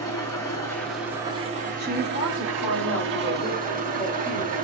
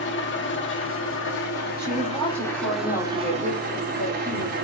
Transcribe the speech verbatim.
She wanted for an order with her, but he